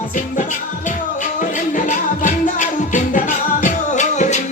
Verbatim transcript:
సింగరాలో ఎన్నెల బంగారు కుందనాలు